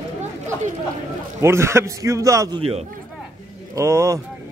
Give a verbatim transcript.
Burada bisküvi mi dağıtılıyor? Oh.